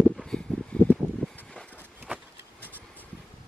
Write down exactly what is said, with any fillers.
(no speech)